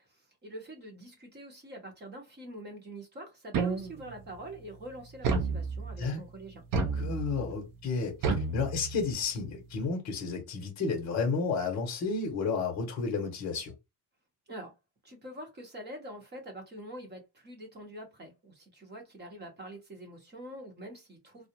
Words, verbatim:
Et le fait de discuter aussi à partir d'un film ou même d'une histoire, ça peut aussi ouvrir la parole et relancer la motivation avec son collégien. D'accord, ok. Mais alors, est-ce qu'il y a des signes qui montrent que ces activités l'aident vraiment à avancer ou alors à retrouver de la motivation? Alors, tu peux voir que ça l'aide en fait à partir du moment où il va être plus détendu après, ou si tu vois qu'il arrive à parler de ses émotions, ou même s'il trouve